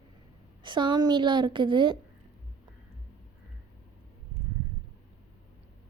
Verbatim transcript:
சாமிலாம் இருக்குது.